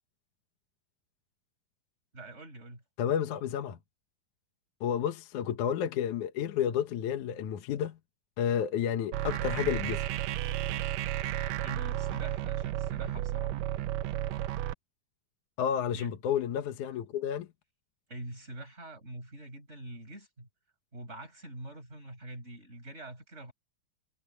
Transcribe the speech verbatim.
لا قول لي قول لي. تمام يا صاحبي، سامع. هو بص، كنت اقول لك ايه الرياضات اللي هي المفيده، آه يعني اكتر حاجه للجسم. السباحة، عشان السباحة بصراحة. اه، علشان يعني بتطول النفس يعني وكده يعني. السباحة مفيدة جدا للجسم، وبعكس الماراثون والحاجات دي الجري على فكرة